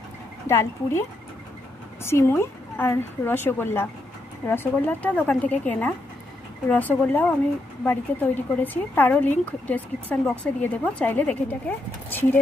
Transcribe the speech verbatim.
ডালপুরি, সিমুই আর রসগোল্লা। রসগোল্লাটা দোকান থেকে কেনা, রসগোল্লাও আমি বাড়িতে তৈরি করেছি, তারও লিঙ্ক ডেসক্রিপশান বক্সে দিয়ে দেবো, চাইলে দেখে। এটাকে ছিঁড়ে